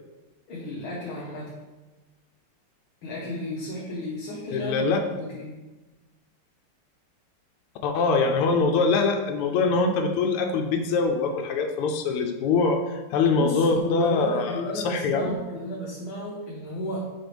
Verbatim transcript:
الأكل عامة، الأكل الصحي صحي ال- يعني ولا لا. قصدك إيه؟ اه يعني هو الموضوع، لا لا الموضوع ان هو انت بتقول اكل بيتزا واكل حاجات في نص الاسبوع، هل بص، الموضوع هو ده اللي أنا اللي أنا صحي يعني؟ بسمعه اللي أنا بسمعه إن هو